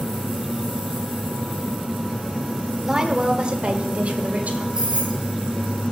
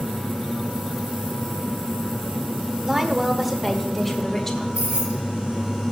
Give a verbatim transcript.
Line a well-buttered baking dish with a rich crust.